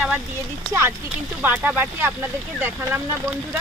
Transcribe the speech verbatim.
আবার দিয়ে দিচ্ছি। আজকে কিন্তু বাটা বাটি আপনাদেরকে দেখালাম না বন্ধুরা,